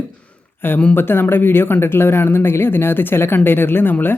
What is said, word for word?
മുമ്പത്തെ നമ്മുടെ വീഡിയോ കണ്ടിട്ടുള്ളവരാണെന്നുണ്ടെങ്കിൽ അതിനകത്ത് ചില കണ്ടെയ്നറിൽ നമ്മൾ